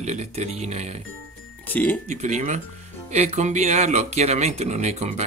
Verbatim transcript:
le letterine sì. di prima e combinarlo. Chiaramente non è con